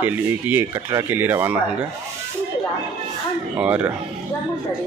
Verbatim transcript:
के लिए ये कटरा के लिए रवाना होंगे। और